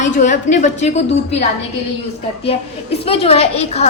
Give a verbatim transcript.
जो है अपने बच्चे को दूध पिलाने के लिए यूज करती है। इसमें जो है एक